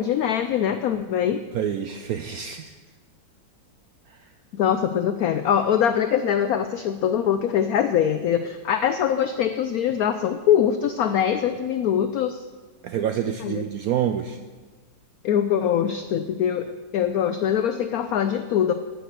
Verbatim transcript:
de Neve, né, também. Fez, fez. Nossa, pois eu quero. Ó, o da Branca de Neve eu tava assistindo todo mundo que fez resenha, entendeu? Aí eu só não gostei que os vídeos dela são curtos, só dez, oito minutos. Você gosta de vídeos longos? Eu gosto, entendeu? Eu gosto, mas eu gostei que ela fala de tudo.